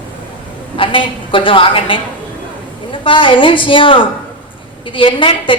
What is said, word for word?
அண்ணே கொஞ்சம் வாங்க அண்ணே. என்னப்பா, என்ன விஷயம்? இது என்னன்னு